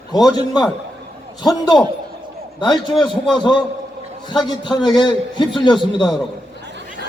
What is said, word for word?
거짓말, 선동, 날조에 속아서 사기 탐욕에 휩쓸렸습니다, 여러분.